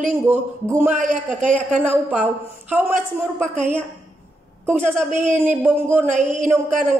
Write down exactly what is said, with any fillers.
linggo, gumaya ka, kaya ka naupaw, how much more pa kaya? Kung sasabihin ni Bongo na iinom ka ng